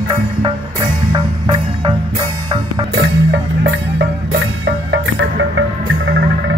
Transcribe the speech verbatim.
(no speech)